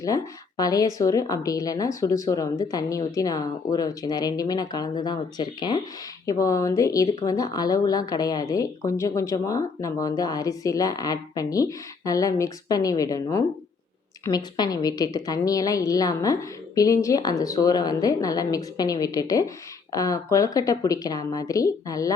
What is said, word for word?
இல்லை பழைய சோறு அப்படி இல்லைன்னா சுடுசோறை வந்து தண்ணி ஊற்றி நான் ஊற வச்சுருந்தேன். ரெண்டுமே நான் கலந்து தான் வச்சுருக்கேன். இப்போ வந்து இதுக்கு வந்து அளவுலாம் கிடையாது. கொஞ்சம் கொஞ்சமாக நம்ம வந்து அரிசியில் ஆட் பண்ணி நல்லா மிக்ஸ் பண்ணி விடணும். மிக்ஸ் பண்ணி விட்டுட்டு தண்ணியெல்லாம் இல்லாமல் பிழிஞ்சு அந்த சோறை வந்து நல்லா மிக்ஸ் பண்ணி விட்டுட்டு கொழுக்கட்டை பிடிக்கிற மாதிரி நல்லா